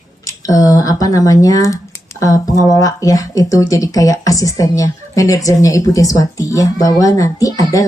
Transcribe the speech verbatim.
uh, apa namanya uh, pengelola ya, itu jadi kayak asistennya, manajernya Ibu Deswati ya, bahwa nanti ada